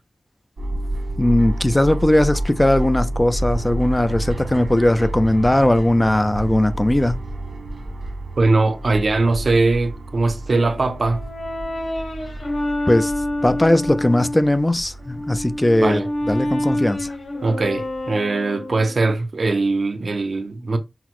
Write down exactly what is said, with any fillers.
Mm, quizás me podrías explicar algunas cosas, alguna receta que me podrías recomendar o alguna, alguna comida. Bueno, allá no sé cómo esté la papa. Pues papa es lo que más tenemos, así que Vale, dale con confianza. ok. Eh, puede ser el, el, no